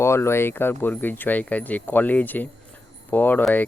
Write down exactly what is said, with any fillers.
প লয়কার বর্গের জয়কার যে কলেজে, প রয়কার